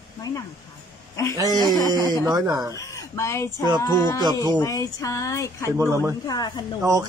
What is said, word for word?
น้อยหนาค่ะเอ้ยน้อยหนาไม่ใช่เกือบถูกเกือบถูกไม่ใช่ขนุนค่ะขนุน